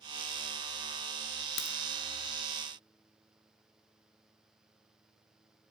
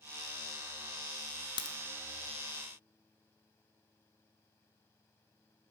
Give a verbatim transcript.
(no speech)